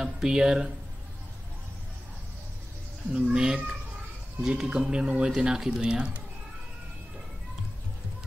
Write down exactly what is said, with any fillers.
PR make જે કે કંપનીનું હોય તે નાખી દો અહીંયા.